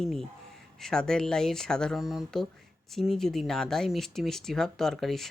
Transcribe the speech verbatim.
চিনি স্বাদের লাইয়ের সাধারণত চিনি যদি না দেয় মিষ্টি মিষ্টি ভাব তরকারির